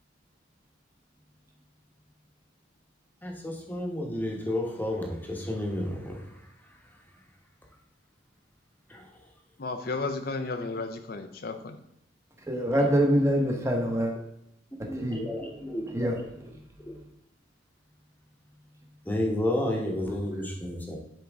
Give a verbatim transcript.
اساسا مدیریتورها خوابن، کسی نمیاد. مافیا بازی کنیم یا مهرجی کنیم؟ چا کنیم؟ فقط داریم میداریم به سلامتی. بیا ای وای بزنیم گوش کنیم.